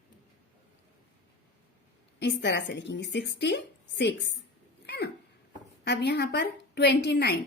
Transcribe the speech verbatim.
इस तरह से लिखेंगे सिक्सटी सिक्स, है ना। अब यहाँ पर ट्वेंटी नाइन,